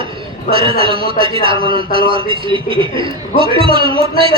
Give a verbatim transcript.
बरं झालं मोताची धार म्हणून तलवार दिसली. गुप्ती म्हणून मोठ नाही.